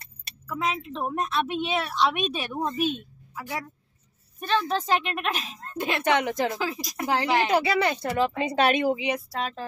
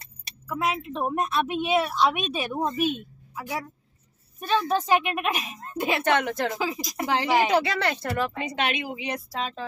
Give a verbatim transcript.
Comment दो, मैं अभी ये अभी दे दूं, अभी अगर सिर्फ दस सेकंड का टाइम दे। चलो चलो भाई लेट हो गया मैं, चलो अपनी गाड़ी हो गई है स्टार्ट।